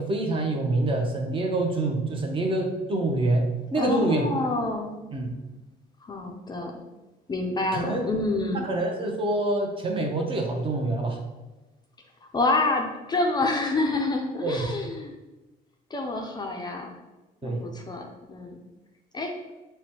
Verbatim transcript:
非常有名的圣迭戈族，就圣迭戈动物园，那个动物园。哦。嗯。好的，明白了。嗯。那可能是说全美国最好的动物园了吧？哇，这么对，这么好呀，对，不错，嗯，哎。